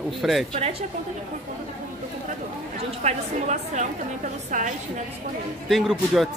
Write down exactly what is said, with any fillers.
O frete? O frete é conta de, por conta do, do comprador. A gente faz a simulação também pelo site, né, dos correios. Tem grupo de WhatsApp?